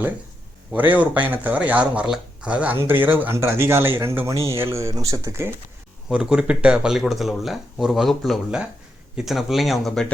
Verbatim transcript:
ஒரே ஒரு பையனை தவிர யாரும் வரல. அதாவது அன்று இரவு அன்று அதிகாலை ரெண்டு மணி ஏழு நிமிஷத்துக்கு ஒரு குறிப்பிட்ட பள்ளிக்கூடத்தில் உள்ள ஒரு வகுப்பில் உள்ள இத்தனை பிள்ளைங்க அவங்க பெட்